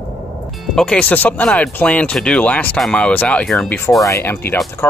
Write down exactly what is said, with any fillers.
Okay, so something I had planned to do last time I was out here and before I emptied out the car